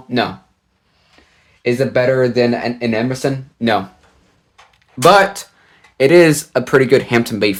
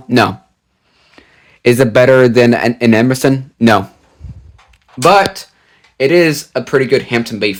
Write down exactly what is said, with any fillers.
No. Is it better than an, an Emerson? No. But it is a pretty good Hampton Bay